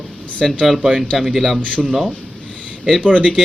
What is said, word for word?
Central পয়েন্টটা আমি দিলাম শূন্য। এরপর এদিকে